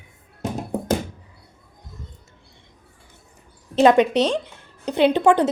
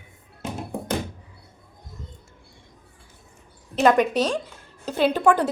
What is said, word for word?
ఇలా పెట్టి ఈ ఫ్రంట్ పార్ట్ ఉంది